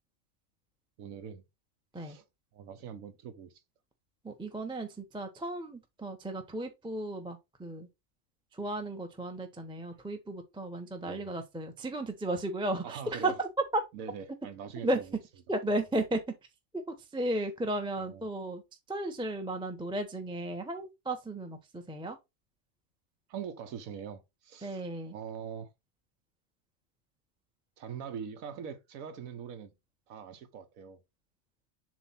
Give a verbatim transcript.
오늘은 네. 어, 나중에 한번 들어보겠습니다. 어, 이거는 진짜 처음부터 제가 도입부 막 그 좋아하는 거 좋아한다 했잖아요. 도입부부터 완전 난리가 네네. 났어요. 지금 듣지 마시고요. 아, 그래요? 네네. 아니, 나중에 네. 들어보겠습니다. 네. 혹시 그러면 어, 또 추천해 주실 만한 노래 중에 한국 가수는 없으세요? 한국 가수 중에요. 네. 어, 잔나비. 아, 근데 제가 듣는 노래는 다 아실 것 같아요.